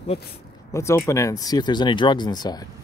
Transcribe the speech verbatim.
Let's let's open it and see if there's any drugs inside.